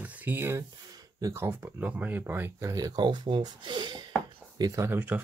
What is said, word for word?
Ziel. Hier kauft man nochmal hier bei Galerie der Kaufhof. Die Zeit habe ich dafür.